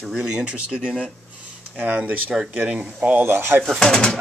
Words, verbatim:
They're really interested in it, and they start getting all the high performance